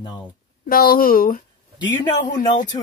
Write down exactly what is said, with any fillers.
Null. Null who? Do you know who Null two